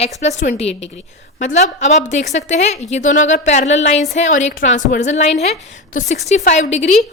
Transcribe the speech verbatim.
X plus twenty eight degree. मतलब अब आप देख सकते हैं ये दोनों अगर पैरेलल लाइंस हैं और एक ट्रांसवर्सल लाइन है तो सिक्सटी फाइव डिग्री